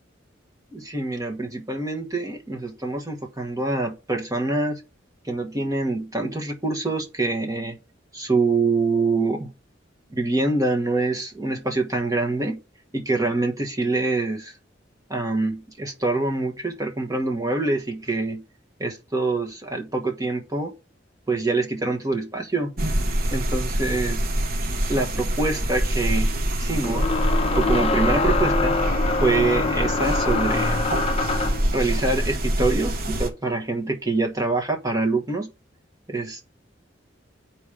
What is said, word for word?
Sí, mira, principalmente nos estamos enfocando a personas que no tienen tantos recursos, que su vivienda no es un espacio tan grande y que realmente sí les am, estorba mucho estar comprando muebles y que estos al poco tiempo pues ya les quitaron todo el espacio. Entonces, la propuesta que hicimos, o como primera propuesta, fue esa sobre realizar escritorios, quizás para gente que ya trabaja, para alumnos. Es,